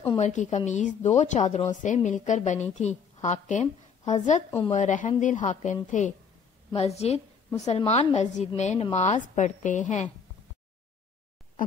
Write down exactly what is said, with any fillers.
उमर की कमीज दो चादरों से मिलकर बनी थी। हाकिम हजरत उमर रहमदिल हाकिम थे। मस्जिद मुसलमान मस्जिद में नमाज पढ़ते हैं।